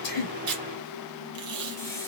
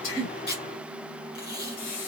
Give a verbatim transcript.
(no speech)